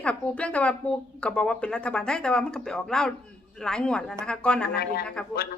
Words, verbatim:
ค่ะปูเพียงแต่ว่าปูก็บอกว่าเป็นรัฐบาลไทยแต่ว่ามันก็ไปออกเล่าหลายงวดแล้วนะคะก้อนนั้นอีกนะคะปู